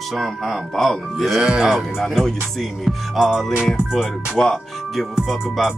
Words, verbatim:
Show them how I'm ballin', bitch. Yeah. And I know you see me all in for the guap. Give a fuck about